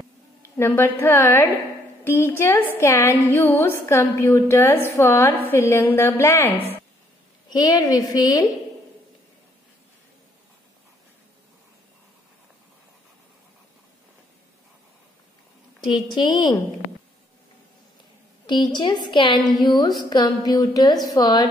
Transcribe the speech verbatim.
Number third, teachers can use computers for filling the blanks. Here we fill teaching. Teachers can use computers for